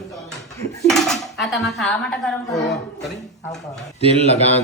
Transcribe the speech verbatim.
આ તમારે ખાવા માટે ગરમ કરો તેલ લગાવ